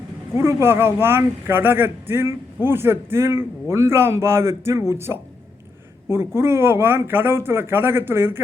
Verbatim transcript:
குரு பகவான் கடகத்தில் பூசத்தில் ஒன்றாம் பாதத்தில் உச்சம். ஒரு குரு பகவான் கடகத்தில் கடகத்தில் இருக்க